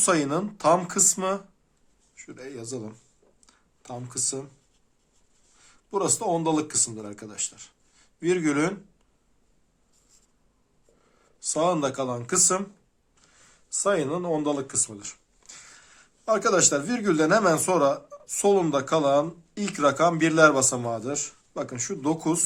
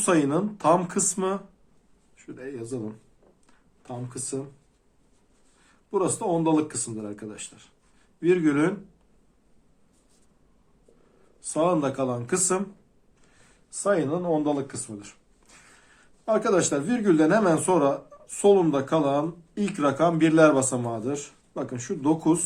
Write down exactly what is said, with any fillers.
sayının tam kısmı, şuraya yazalım, tam kısım, burası da ondalık kısımdır arkadaşlar. Virgülün sağında kalan kısım sayının ondalık kısmıdır. Arkadaşlar virgülden hemen sonra solunda kalan ilk rakam birler basamağıdır. Bakın şu dokuz